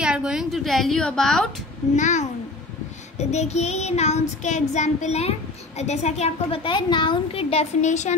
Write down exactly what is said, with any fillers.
We are going to tell you about noun. देखिए ये nouns के एग्जाम्पल हैं. जैसा कि आपको पता है नाउन की डेफिनेशन